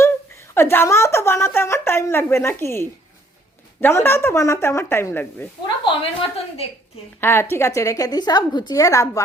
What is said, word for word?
ও জামাও তো বানাতে আমার টাইম লাগবে নাকি? জামাটাও তো বানাতে আমার টাইম লাগবে। পুরো পমের মতন দেখতে। হ্যাঁ ঠিক আছে, রেখে দিই সব গুছিয়ে, রাত